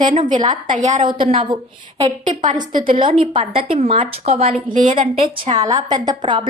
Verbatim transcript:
నువ్వు ఇలా తయారవుతున్నావు. ఎట్టి పరిస్థితుల్లో నీ పద్ధతి మార్చుకోవాలి, లేదంటే చాలా పెద్ద ప్రాబ్లం